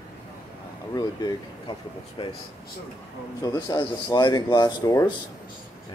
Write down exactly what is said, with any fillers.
a really big, comfortable space. So this has a sliding glass doors.